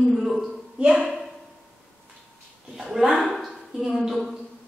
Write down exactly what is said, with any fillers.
dulu ya. Kita ulang. Ini untuk